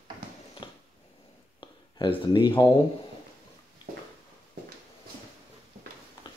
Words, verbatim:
Has the knee hole.